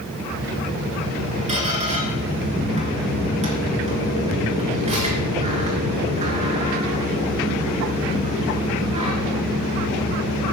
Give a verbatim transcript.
(no speech)